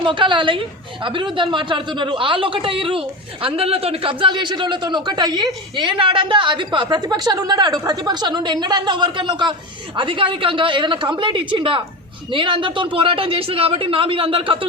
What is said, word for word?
మొక్కలు అలయి అభివృద్ధి అని మాట్లాడుతున్నారు. వాళ్ళు ఒకటయ్యారు, అందరితో కబ్జాలు చేసే వాళ్ళతో ఒకటయ్యి ఏనాడన్నా అది ప్రతిపక్షాలు ఉన్నాడు. ప్రతిపక్షాలు నుండి ఎన్నడన్నా ఎవరికన్నా ఒక అధికారికంగా ఏదైనా కంప్లైంట్ ఇచ్చిండా? నేను అందరితో పోరాటం చేసిన కాబట్టి నా మీద అందరు కత్తులు